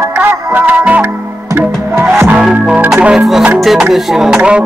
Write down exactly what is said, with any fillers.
Tepki